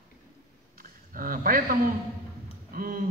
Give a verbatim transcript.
Поэтому